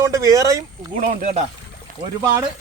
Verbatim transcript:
കൊണ്ട് വേറെയും ഗുണമുണ്ട് കേട്ടാ. ഒരുപാട്